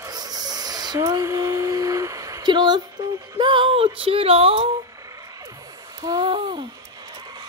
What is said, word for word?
Sorry. Toodle. No, Toodle. Oh.